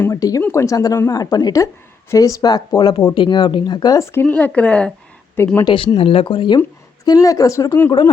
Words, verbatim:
மட்டும் கொஞ்சம் சந்தனமும் ஆட் பண்ணிவிட்டு ஃபேஸ் பேக் போல் போட்டிங்க அப்படின்னாக்கா ஸ்கின்னில் இருக்கிற பிக்மெண்டேஷன் நல்லா குறையும். ஸ்கின்னில் இருக்கிற சுருக்கம் கூட